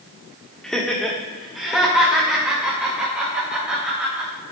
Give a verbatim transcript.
(no speech)